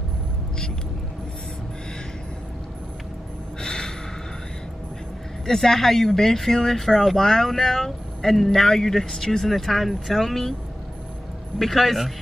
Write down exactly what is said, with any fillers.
Is that how you've been feeling for a while now? And now you're just choosing the time to tell me? Because yeah.